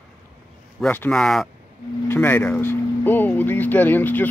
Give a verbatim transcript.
Rest of my tomatoes. Oh, these dead ends just